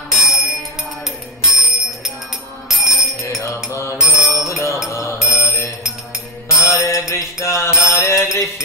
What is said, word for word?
Rama Rama Hare Hare Krishna Hare Krishna